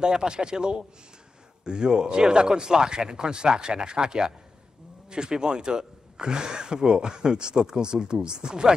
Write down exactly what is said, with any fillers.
Da pas ka qëllu? Jo. Qërë da konstruction, construction, është hakja. Që shpimojnë të... Po, që të të konsultus.